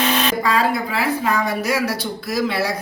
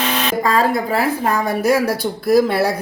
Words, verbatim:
பாருங்கள் ஃப்ரெண்ட்ஸ், நான் வந்து அந்த சுக்கு மிளகு